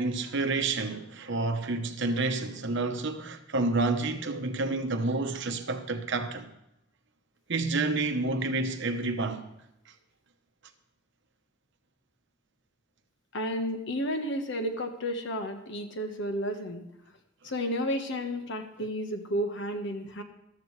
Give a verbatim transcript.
inspiration for future generations, and also from Ranji to becoming the most respected captain. His journey motivates everyone. And even his helicopter shot teaches a lesson. So innovation, practice go hand in hand.